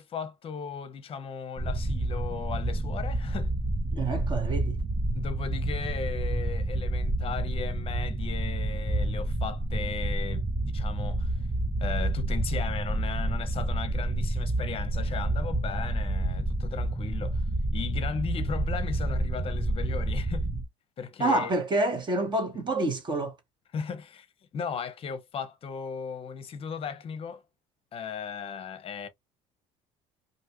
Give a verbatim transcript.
fatto, diciamo, l'asilo alle suore. Ecco, vedi. Dopodiché elementari e medie le ho fatte, diciamo, eh, tutte insieme. Non è, non è stata una grandissima esperienza, cioè andavo bene, tutto tranquillo. I grandi problemi sono arrivati alle superiori, Ah, perché perché sei un po', un po' discolo. no, è che ho fatto un istituto tecnico, eh, e